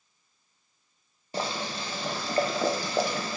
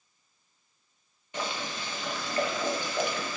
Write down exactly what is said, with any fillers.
(no speech)